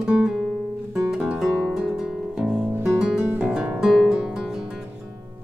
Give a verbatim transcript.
(no speech)